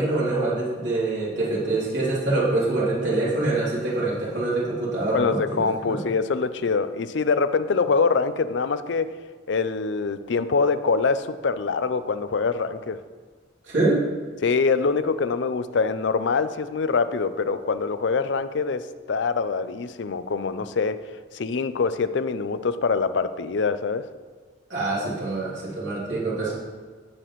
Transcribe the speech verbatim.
Lo bueno igual de, de T F T es que es hasta lo puedes jugar en teléfono y ahora sí te conecta con los de computador, Con los ¿no? de Entonces, compu, sí, eso es lo chido. Y sí, de repente lo juego Ranked, nada más que el tiempo de cola es súper largo cuando juegas Ranked. sí. Sí, es lo único que no me gusta. En normal sí es muy rápido, pero cuando lo juegas Ranked es tardadísimo, como no sé, cinco o siete minutos para la partida, ¿sabes? Ah, se toma, se toma el tiempo, pues.